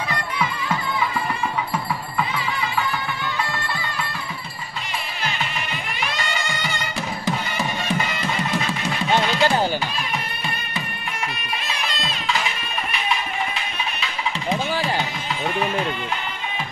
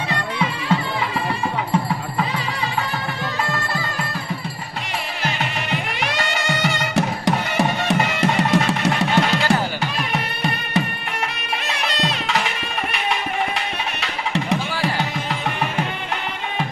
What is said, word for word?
(no speech)